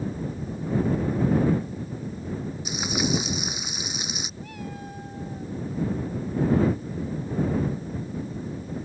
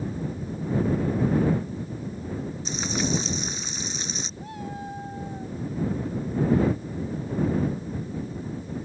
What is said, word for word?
(no speech)